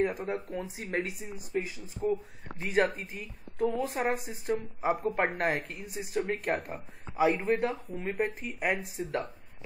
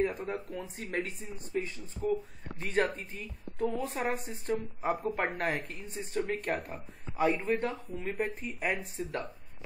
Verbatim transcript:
जाता था, कौन सी मेडिसिन पेशेंट्स को दी जाती थी, तो वो सारा सिस्टम आपको पढ़ना है कि इन सिस्टम में क्या था, आयुर्वेदा, होम्योपैथी एंड सिद्धा।